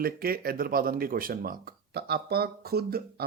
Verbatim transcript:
ਲਿਖ ਕੇ ਇੱਧਰ ਪਾ ਦੇਣਗੇ ਕੁਐਸਚਨ ਮਾਰਕ। ਤਾਂ ਆਪਾਂ ਖੁਦ